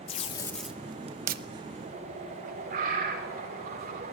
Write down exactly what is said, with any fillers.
(no speech)